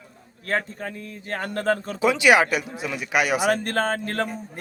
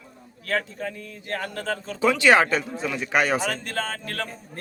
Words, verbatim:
या ठिकाणी जे अन्नदान करतो. कोणची हॉटेल तुमचं, म्हणजे काय? आळंदीला नीलम